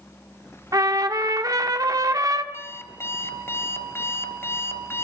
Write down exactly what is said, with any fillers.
(no speech)